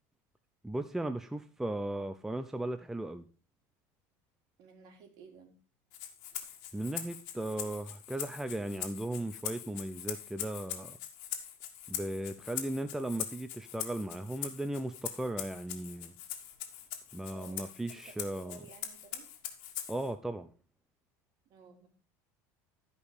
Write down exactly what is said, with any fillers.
بصي انا بشوف آه، فرنسا بلد حلو قوي. من ناحية ايه ده؟ من ناحية آه، كذا حاجة، يعني عندهم شوية مميزات كده بتخلي ان انت لما تيجي تشتغل معاهم الدنيا مستقرة يعني. ما ما اه فيش. كاقتصاد اه يعني كده. آه، طبعا. اه